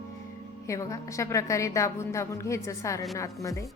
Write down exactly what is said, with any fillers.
हे बघा, अशा प्रकारे दाबून दाबून घ्यायचं सारण आतमध्ये.